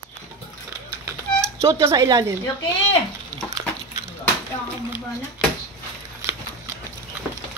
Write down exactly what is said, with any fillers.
Suot ka sa ilalim. Yuki!